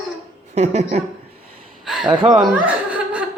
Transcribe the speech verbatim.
এখন